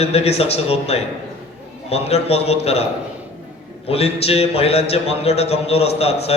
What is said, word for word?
जिंदगी सक्सेस होत नाही. मनगट मजबूत करा. मुलींचे महिलांचे मनगट कमजोर असतात.